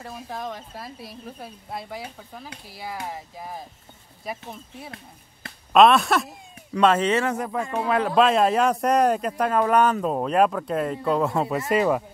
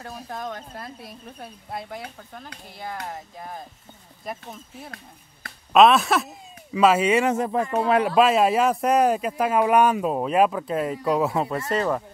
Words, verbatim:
preguntado bastante, incluso hay, hay varias personas que ya, ya, ya confirman. Ah, ¿sí? Imagínense pues cómo el, vaya, ya sé de qué están hablando, ya porque como pues sí va.